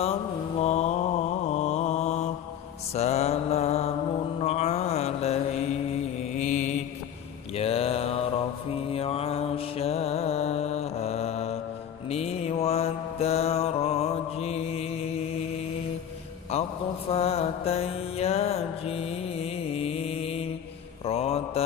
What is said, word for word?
Allah, salamun alaik ya rafi'a sya'ni wa daraji atfa tayyaji rota